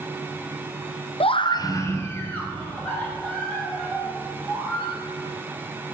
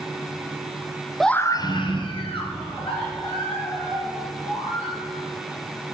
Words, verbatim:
(no speech)